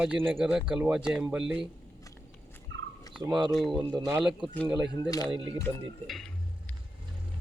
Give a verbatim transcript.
ಶಿವಾಜಿನಗರ ಕಲ್ವಾಜ ಎಂಬಲ್ಲಿ ಸುಮಾರು ಒಂದು ನಾಲ್ಕು ತಿಂಗಳ ಹಿಂದೆ ನಾನು ಇಲ್ಲಿಗೆ ಬಂದಿದ್ದೆ.